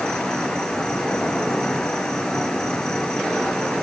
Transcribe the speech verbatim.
(no speech)